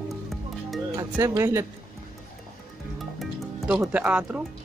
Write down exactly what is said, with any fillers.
А це вигляд того театру.